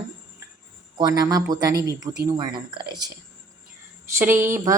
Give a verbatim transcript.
કોનામાં પોતાની વિભૂતિનું વર્ણન કરે છે. શ્રી